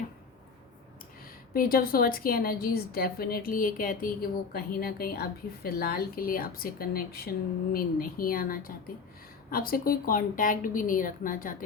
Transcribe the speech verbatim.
Page of swords की energies definitely ये कहती है कि वो कहीं ना कहीं अभी फ़िलहाल के लिए आपसे कनेक्शन में नहीं आना चाहते, आपसे कोई कांटेक्ट भी नहीं रखना चाहते।